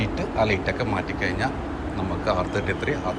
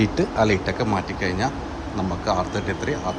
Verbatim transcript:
ഇട്ട് ആ ലൈറ്റൊക്കെ മാറ്റിക്കഴിഞ്ഞാൽ നമുക്ക് ആർ തേർട്ടി ത്രീ